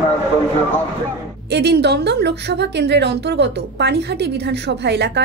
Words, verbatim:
এদিন দমদম লোকসভা কেন্দ্রের অন্তর্গত পানিহাটি বিধানসভা এলাকায়